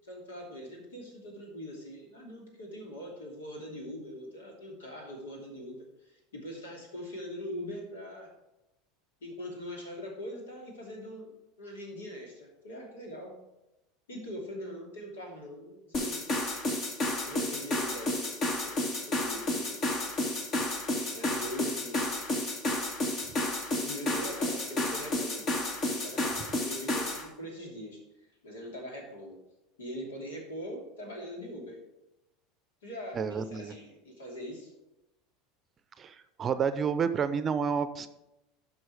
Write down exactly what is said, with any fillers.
Sabe aquela coisa? Por que você tá tranquilo assim? Ah, não, porque eu tenho moto, eu vou rodando de Uber. Outro, ah, eu tenho carro, eu vou rodando de Uber. E depois você tava se confiando no Uber pra, enquanto não achar outra coisa, tá ali fazendo uma rendinha extra. Eu falei, ah, que legal. E tu? Eu falei, não, não tenho carro não. Por esses dias, mas eu não estava repondo. E ele pode repor trabalhando de Uber. Tu já É pensou verdade. assim, em fazer isso? Rodar de Uber pra mim não é uma opção.